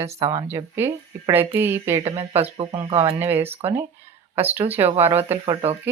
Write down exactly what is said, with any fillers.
చేస్తామని చెప్పి ఇప్పుడైతే ఈ పీట మీద పసుపు కుంకుమ అన్నీ వేసుకొని ఫస్ట్ శివపార్వతుల ఫోటోకి